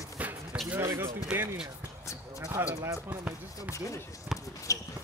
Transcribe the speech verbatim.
You gotta go through Danny now. That's how the last one, I'm like, just come do it.